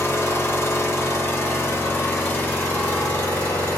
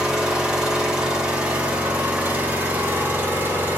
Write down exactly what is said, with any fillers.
(no speech)